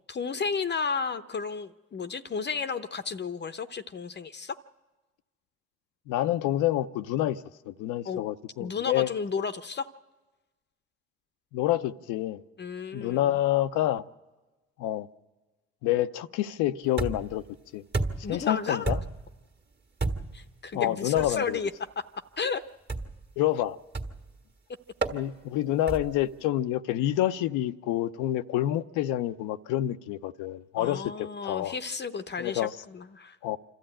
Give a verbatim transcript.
동생이나 그런 뭐지? 동생이랑도 같이 놀고 그랬어? 혹시 동생 있어? 나는 동생 없고 누나 있었어. 누나 어, 있어가지고 누나가 내 좀 놀아줬어? 놀아줬지. 음, 누나가 어, 내 첫 키스의 기억을 만들어줬지. 세 살 누나가? 때인가? 그게 어, 무슨 누나가 소리야? 만들어줬어. 들어봐. 이- 우리 누나가 이제 좀 이렇게 리더십이 있고 동네 골목대장이고 막 그런 느낌이거든. 어렸을 어, 때부터. 휩쓸고 그래서 다니셨구나. 어,